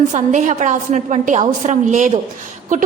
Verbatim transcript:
సందేహపడాల్సినటువంటి అవసరం లేదు.